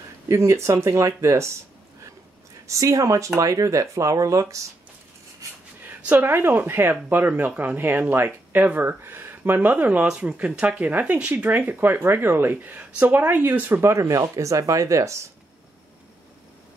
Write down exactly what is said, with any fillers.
you can get something like this. See how much lighter that flour looks? So I don't have buttermilk on hand like ever. My mother-in-law's from Kentucky, and I think she drank it quite regularly. So what I use for buttermilk is I buy this.